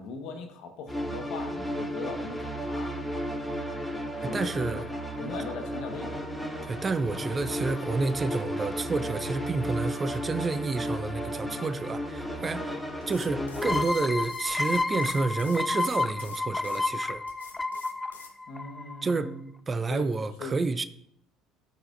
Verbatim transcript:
如果你考不好的话，你就得到但是永远都在强调这个。对，但是我觉得其实国内这种的挫折，其实并不能说是真正意义上的那个叫挫折，哎，就是更多的其实变成了人为制造的一种挫折了。其实，嗯，就是本来我可以去。